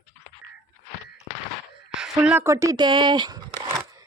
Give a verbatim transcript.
ஃபுல்லாக கொட்டிட்டேன்.